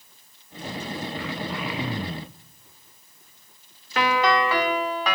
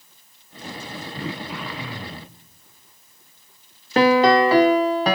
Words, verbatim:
(no speech)